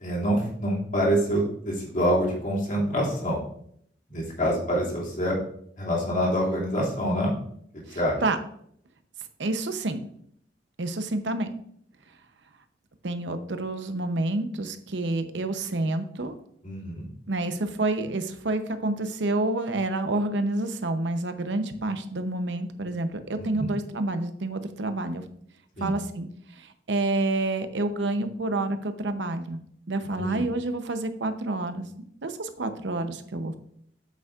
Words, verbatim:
É, não f não pareceu ter sido algo de concentração. Nesse caso, pareceu ser relacionado à organização, né. Que que você acha? Tá, s isso sim, isso sim também. Tem outros momentos que eu sento, Uhum. né, isso foi isso foi o que aconteceu, era organização, mas a grande parte do momento, por exemplo, eu tenho Uhum. dois trabalhos, eu tenho outro trabalho, eu falo Sim. assim, eh, eu ganho por hora que eu trabalho. Daí eu falo: "Ai, Uhum. hoje eu vou fazer quatro horas". Dessas quatro horas que eu vou